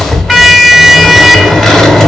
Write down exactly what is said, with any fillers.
(no speech)